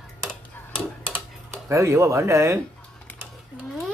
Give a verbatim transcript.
Kéo Diệu qua bển đi.